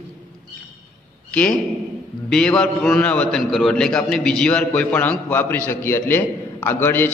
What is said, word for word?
કે બે વાર પુનરાવર્તન કરવું, એટલે કે આપણે બીજી વાર કોઈ પણ અંક વાપરી શકીએ. એટલે આગળ જે